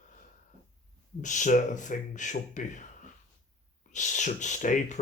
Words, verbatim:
certain things should be should stay